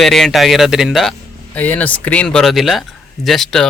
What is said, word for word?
variant ಆಗಿರೋದ್ರಿಂದ ಏನು screen ಬರೋದಿಲ್ಲ, ಜಸ್ಟ್